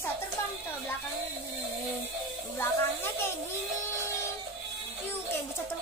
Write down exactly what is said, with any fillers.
bisa terbang tuh belakangnya gini, belakangnya kayak gini, yuk kayak bisa terbang.